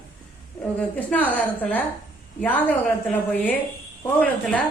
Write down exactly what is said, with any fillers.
கிருஷ்ணாவதாரத்தில் யாதவ குலத்தில் போய் கோகுலத்தில்